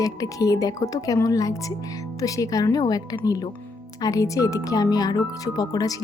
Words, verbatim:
একটা খেয়ে দেখো তো কেমন লাগছে। তো সেই কারণে ও একটা নিল। আর এই যে এদিকে আমি আরও কিছু পকোড়া ছিল